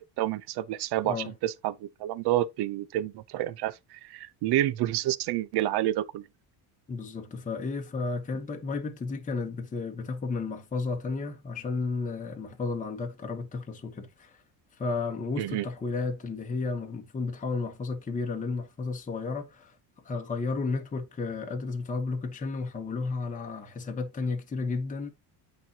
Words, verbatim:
ده من حساب لحساب اه. عشان تسحب والكلام دوت بيتم بطريقه مش عارف ليه البروسيسنج العالي ده كله. بالظبط. فايه فكانت باي- بايبت دي كانت بت- بتاخد من محفظة تانية عشان المحفظة اللي عندها كانت قربت تخلص وكده. فوسط م- التحويلات اللي هي المفروض بتحول من المحفظة الكبيرة للمحفظة الصغيرة، غيروا النتورك ادرس بتاع البلوك تشين وحولوها على حسابات تانية كتيرة جدا.